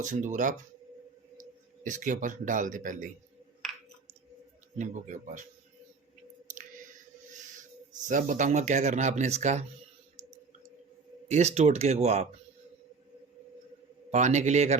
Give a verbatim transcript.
सिंदूर आप इसके ऊपर डाल दे, पहले ही नींबू के ऊपर। सब बताऊंगा क्या करना है आपने। इसका इस टोटके को आप पाने के लिए कर